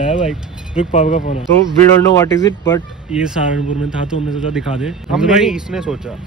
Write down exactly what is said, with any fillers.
है भाई, रुक पापा का फोन है। तो we don't know what is it, but ये सहारनपुर में था तो हमने सोचा दिखा दे। हम नहीं, इसने सोचा।